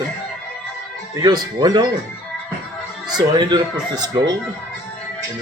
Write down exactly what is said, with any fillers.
He goes, one dollar. So I ended up with this gold.